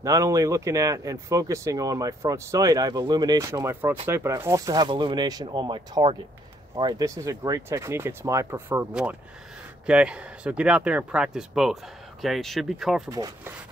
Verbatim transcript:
not only looking at and focusing on my front sight, I have illumination on my front sight, but I also have illumination on my target. All right, this is a great technique. It's my preferred one. Okay, so get out there and practice both. Okay, it should be comfortable.